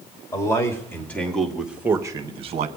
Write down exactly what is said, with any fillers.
A life entangled with fortune is like